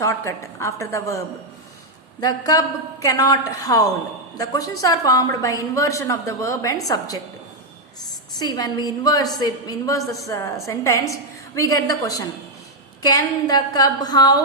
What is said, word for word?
Shortcut after the verb. The cub cannot howl. The questions are formed by inversion of the verb and subject. See, when we inverse it, inverse the uh, sentence, we get the question. Can the cub howl?